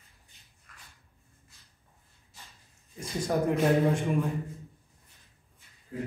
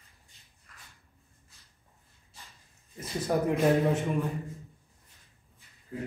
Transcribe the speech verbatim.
इसके साथ भी अटैच वॉशरूम है।